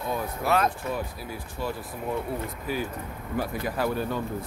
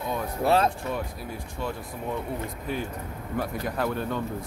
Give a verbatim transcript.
Oh, it's always charged. It means charge and someone always paid. You might think, how are the numbers?